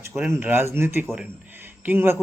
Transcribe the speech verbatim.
করেন, রাজনীতি করেন কিংবা